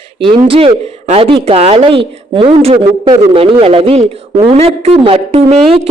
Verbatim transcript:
இன்று அதிகாலை மூன்று முப்பது மணி அளவில் உனக்கு மட்டுமே